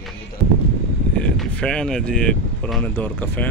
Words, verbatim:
ये फैन है जी, एक पुराने दौर का फैन।